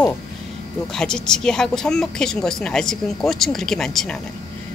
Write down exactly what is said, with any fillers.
요 가지치기 하고 선목해 준 것은 아직은 꽃은 그렇게 많진 않아요.